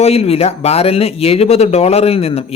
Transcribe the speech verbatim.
oil വില ബാരലിന് എഴുപത് ഡോളറിൽ നിന്നും